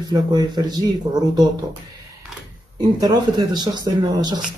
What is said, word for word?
لك ويفرجيك عروضاته. انت رافض هذا الشخص لانه شخص